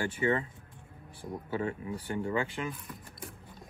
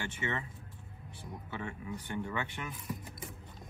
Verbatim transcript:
edge here, so we'll put it in the same direction.